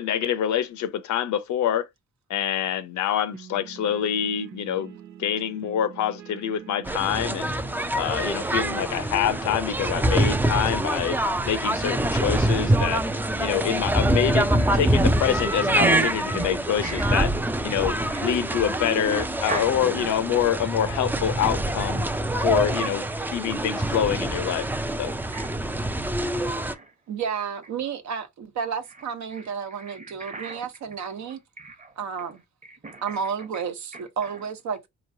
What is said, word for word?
negative relationship with time before, and now I'm like slowly, you know, gaining more positivity with my time, and uh, it feels like I have time because I made time by making certain choices that, you know, in my, I'm maybe taking the present as an opportunity to make choices that, you know, lead to a better uh, or, you know, a more a more helpful outcome for, you know, keeping things flowing in your life. So. Yeah, me, uh, the last comment that I want to do, me as a nanny, um, I'm always, always like